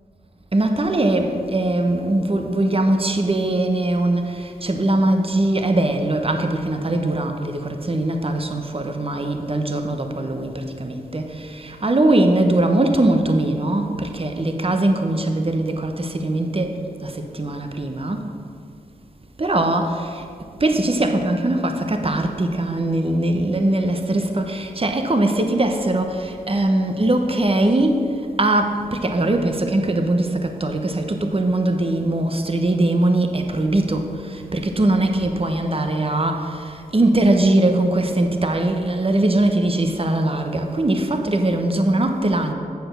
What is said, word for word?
Natale, ehm, vo- vogliamoci bene, un- cioè, la magia è bello, anche perché Natale dura, le decorazioni di Natale sono fuori ormai dal giorno dopo Halloween praticamente. Halloween dura molto molto meno perché le case incominciano a vederle decorate seriamente la settimana prima, però penso ci sia proprio anche una forza catartica nel- nel- nell'essere spa- cioè è come se ti dessero ehm, l'ok a... perché allora io penso che anche dal punto di vista cattolico, sai, tutto quel mondo dei mostri, dei demoni è proibito, perché tu non è che puoi andare a interagire con queste entità, il- la religione ti dice di stare alla larga, quindi il fatto di avere un- una notte l'anno